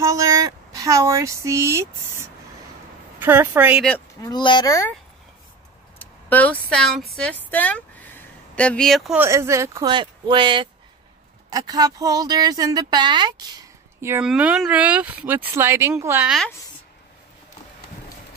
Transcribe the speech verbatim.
color power seats, perforated leather, Bose sound system. The vehicle is equipped with a cup holders in the back, your moonroof with sliding glass,